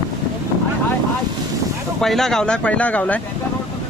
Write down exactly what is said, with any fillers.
पहिला गावलाय पहिला गावलाय